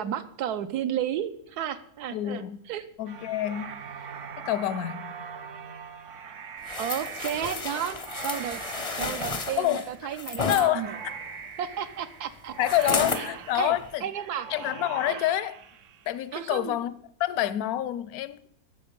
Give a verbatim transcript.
Bắc cầu thiên lý ha. Ừ. Ok. Cái cầu vồng à? Ok đó. Câu đầu câu đầu tiên oh. Tao thấy mày đúng không? Phải cầu vồng. Đó. Ê, nhưng mà em đoán mò đấy chế. Tại vì cái cầu vồng có bảy màu em